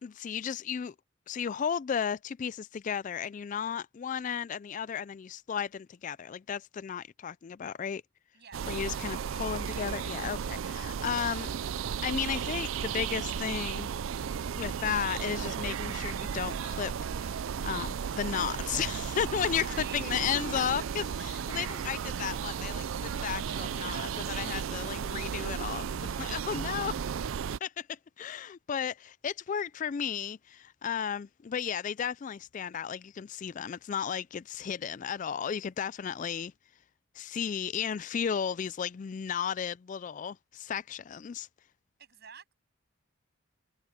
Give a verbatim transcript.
let's see, you just you so you hold the two pieces together and you knot one end and the other and then you slide them together. Like that's the knot you're talking about, right? Yeah. Where you just kind of pull them together. Yeah, okay. Um, I mean, I think the biggest thing with that is just making sure you don't clip um, the knots when you're clipping the ends off. Because I did that one. They like clipped the actual knot, so then I had to like redo it all. Oh no! But it's worked for me. Um, but yeah, they definitely stand out. Like you can see them. It's not like it's hidden at all. You could definitely see and feel these like knotted little sections. Exactly.